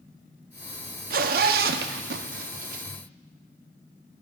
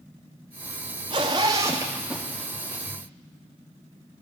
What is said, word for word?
(no speech)